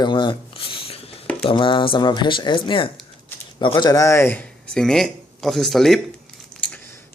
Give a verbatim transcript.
เยอะมากต่อมาสำหรับ เอช เอส เนี่ยเราก็จะได้สิ่งนี้ก็คือ slip